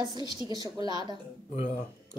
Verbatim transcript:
Das ist richtige Schokolade. Ja.